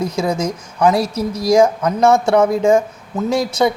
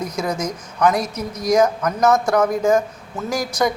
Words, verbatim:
அனைத்திந்திய அண்ணா திராவிட முன்னேற்ற